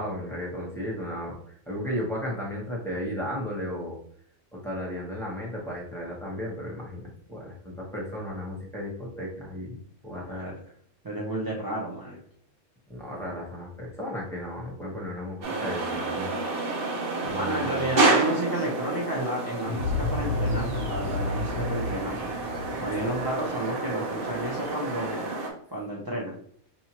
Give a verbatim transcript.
No, el reggaetoncito, no. Algo que yo pueda cantar mientras esté ahí dándole o, o tarareando en la mente para distraerla también, pero imagínate, pues, tantas personas, una música de discoteca y guardar. Pero es muy de raro, man. No, raras son las personas que no, no pueden poner una música de la música electrónica es la, es la música para entrenar, la música de entrenar. Hay unos raros son los que no escuchan eso cuando, cuando entrenan.